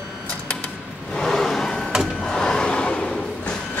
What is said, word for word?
(no speech)